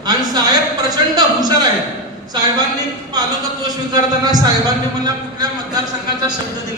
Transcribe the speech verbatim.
आणि साहेब प्रचंड हुशार आहेत. साहेबांनी पालकत्व स्वीकारताना साहेबांनी मला कुठल्या मतदारसंघाचा शब्द दिला